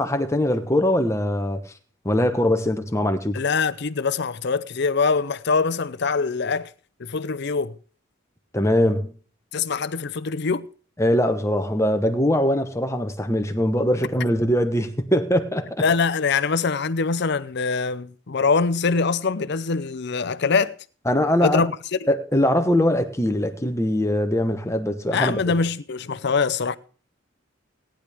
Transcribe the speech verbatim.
حاجه تانية غير الكوره ولا ولا هي كوره بس اللي انت بتسمعهم على اليوتيوب؟ لا اكيد ده بسمع محتويات كتير بقى، المحتوى مثلا بتاع الاكل، الفود ريفيو. تمام. تسمع حد في الفود ريفيو؟ إيه لا بصراحه ب- بجوع، وانا بصراحه ما بستحملش، ما بقدرش اكمل الفيديوهات دي. لا لا، انا يعني مثلا عندي مثلا آه، مروان سري اصلا بينزل اكلات. انا اضرب انا مع سري. اللي اعرفه اللي هو الاكيل الاكيل بي بيعمل حلقات بس لا يا انا عم، ده بحب. مش مش محتواه الصراحه.